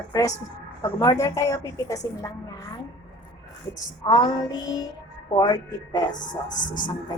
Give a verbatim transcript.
Press, pag order kayo, pipitasin lang yan. It's only forty pesos. Isang